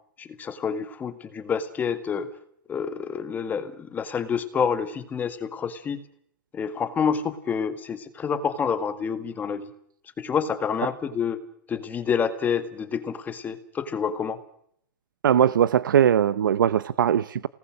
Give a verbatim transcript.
que ce soit du foot, du basket, euh, la, la salle de sport, le fitness, le crossfit. Et franchement, moi je trouve que c'est c'est très important d'avoir des hobbies dans la vie. Parce que tu vois, ça permet un peu de, de te vider la tête, de décompresser. Toi, tu le vois comment? Ah, moi, je vois ça très. euh, moi, moi, je vois ça pareil. Je suis pas